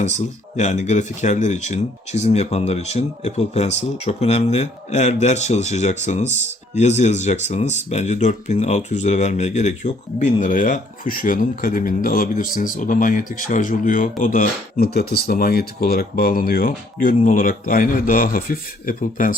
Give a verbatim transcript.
Pencil, yani grafikerler için, çizim yapanlar için Apple Pencil çok önemli. Eğer ders çalışacaksanız, yazı yazacaksanız bence dört bin altı yüz lira vermeye gerek yok. bin liraya Fuchsia'nın kalemini de alabilirsiniz. O da manyetik şarj oluyor. O da mıknatısla manyetik olarak bağlanıyor. Görünüm olarak da aynı ve daha hafif. Apple Pencil